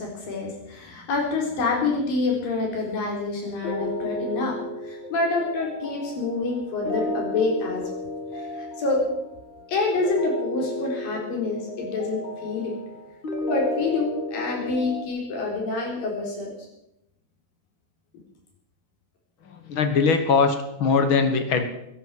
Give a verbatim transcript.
success, after stability, after recognition, and after enough. But after keeps moving further away as well. So it doesn't postpone happiness, it doesn't feel it. But we do, and we keep uh, denying ourselves. The delay cost more than we had.